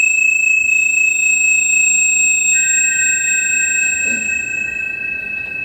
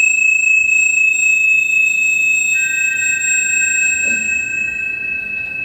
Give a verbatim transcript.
(no speech)